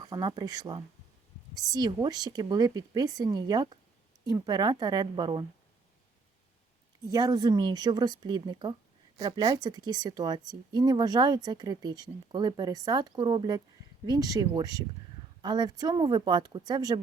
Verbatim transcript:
вона прийшла. Всі горщики були підписані як імперата Ред Барон. Я розумію, що в розплідниках трапляються такі ситуації і не вважаю це критичним, коли пересадку роблять в інший горщик. Але в цьому випадку це вже